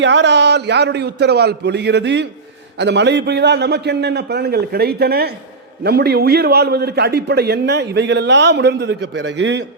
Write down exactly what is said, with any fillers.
யாரால் யாருடைய உத்தரவால் பொழிகிறது? அந்த மழை பெய்தால் நமக்கு என்னென்ன பலன்கள் கிடைத்தன, நம்முடைய உயிர் வாழ்வதற்கு அடிப்படை என்ன, இவைகள் எல்லாம் உணர்ந்ததற்கு பிறகு